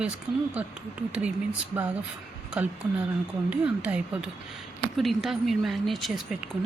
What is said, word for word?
వేసుకొని ఒక two to three minutes బాగా కలుపుకున్నారనుకోండి, అంతా అయిపోతుంది. ఇప్పుడు ఇంత మీరు మ్యారినేట్ చేసి పెట్టుకున్న